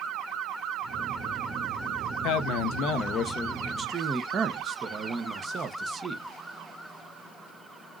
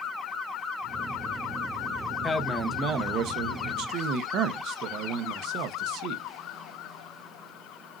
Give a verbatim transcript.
Padman's manner was so extremely earnest that I went myself to see.